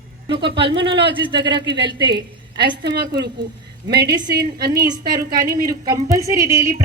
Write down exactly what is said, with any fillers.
ఒక పల్మనాలజిస్ట్ దగ్గరకి వెళ్తే ఆస్తమా కొరకు మెడిసిన్ అన్ని ఇస్తారు, కానీ మీరు కంపల్సరీ డైలీ